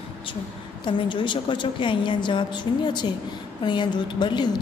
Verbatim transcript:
છો તમે જોઈ શકો છો કે અહીંયા જવાબ શૂન્ય છે, પણ અહીંયા જૂથ બદલ્યું